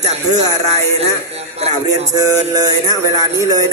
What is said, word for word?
จัดเพื่ออะไรนะกราบเรียนเชิญเลยนะเวลานี้เลย